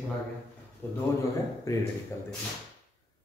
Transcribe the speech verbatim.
आ गया, तो दो जो है फ्री रेडिकल देंगे।